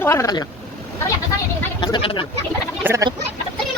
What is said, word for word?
Wala na talaga.